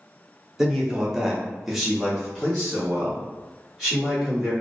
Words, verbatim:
Then he thought that, if she liked the place so well, she might come there